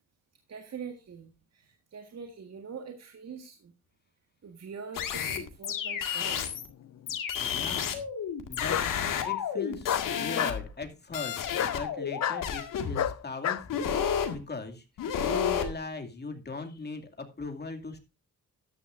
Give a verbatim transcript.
Definitely, definitely. You know, it feels weird to comfort myself. It feels weird at first, but later it feels powerful because you realize you don't need approval to